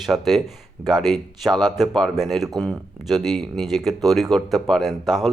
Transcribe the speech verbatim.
সাথে গাড়ি চালাতে পারবেন এরকম যদি নিজেকে তৈরি করতে পারেন তাহলে